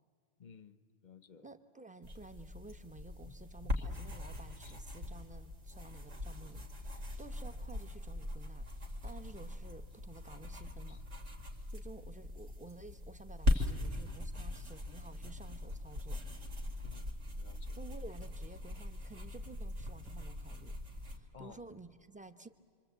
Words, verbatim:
嗯，了解那了。不然不然，你说为什么一个公司招募会计，那老板只私招那算那个招募员，都需要会计去整理归纳。当然，这种是不同的岗位细分嘛。最终，我这我我的我想表达的意思就是，公司它是很好去上手操作。嗯，了解。那未来的职业规划，你肯定就不能只往这方面考虑。比如哦，说，你现在进